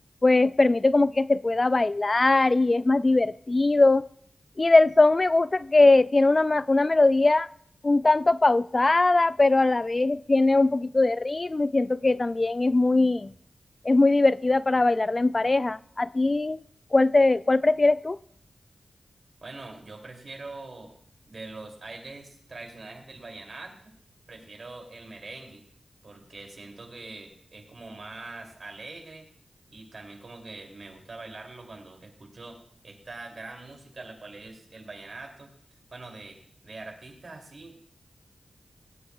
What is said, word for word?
pues permite como que se pueda bailar y es más divertido. Y del son me gusta que tiene una, una melodía un tanto pausada, pero a la vez tiene un poquito de ritmo y siento que también es muy, es muy divertida para bailarla en pareja. ¿A ti cuál, te, cuál prefieres tú? Bueno, yo prefiero de los aires tradicionales del vallenato, prefiero el merengue, porque siento que es como más alegre y también como que me gusta bailarlo cuando escucho esta gran música, la cual es el vallenato. Bueno, de, de artistas así,